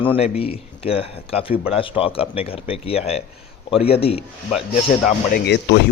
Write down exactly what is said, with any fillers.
उन्होंने भी काफ़ी बड़ा स्टॉक अपने घर पे किया है और यदि जैसे दाम बढ़ेंगे तो ही